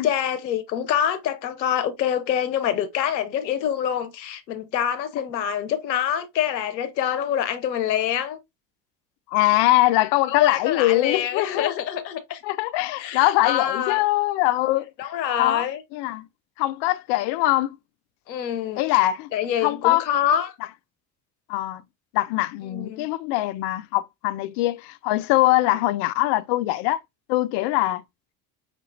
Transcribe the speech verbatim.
Cha thì cũng có cho con coi, ok ok nhưng mà được cái là rất dễ thương luôn. Mình cho nó xem bài, mình giúp nó, cái là ra chơi nó mua đồ ăn cho mình liền. À, là có có lại có lại liền. Nó phải vậy chứ. Ừ. Đúng rồi. Nhưng là không có ích kỷ đúng không? Ừ. Ý là tại vì không có khó đặt uh, đặt nặng ừ. cái vấn đề mà học hành này kia. Hồi xưa là hồi nhỏ là tôi vậy đó, tôi kiểu là